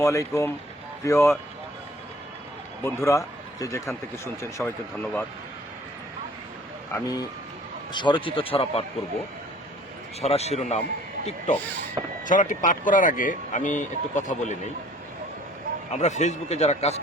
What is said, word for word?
আসসালামাইকুম প্রিয় বন্ধুরা, যে যেখান থেকে শুনছেন সবাইকে ধন্যবাদ। আমি স্বরচিত ছড়া পাঠ করব। ছড়ার শিরোনাম টিকটক। ছড়াটি পাঠ করার আগে আমি একটু কথা বলে নেই। আমরা ফেসবুকে যারা কাজ